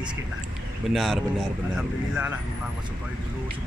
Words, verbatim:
Sikit lah. Benar, benar, benar. Alhamdulillah lah, memang masa tu dulu